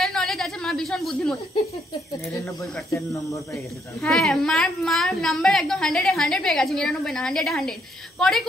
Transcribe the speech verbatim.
Knowledge আছে, মা ভীষণ বুদ্ধিমতী। নিরানব্বই পার্সেন্ট নম্বর পেয়ে গেছে। হ্যাঁ, মার মার নাম্বার একদম হান্ড্রেডে হান্ড্রেড পেয়ে গেছে, নিরানব্বই না হান্ড্রেডে হান্ড্রেড। পরে